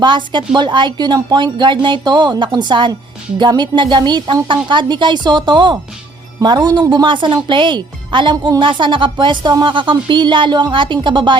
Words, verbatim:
basketball I Q ng point guard na ito na kung saan gamit na gamit ang tangkad ni Kai Sotto. Marunong bumasa ng play. Alam kung nasa nakapwesto ang mga kakampi, lalo ang ating kababayan.